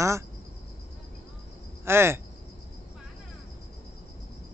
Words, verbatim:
啊？哎。